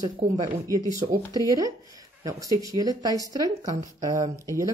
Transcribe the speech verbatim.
dit kom by onetiese optrede. Nou, seksuele teistering kan uh, 'n hele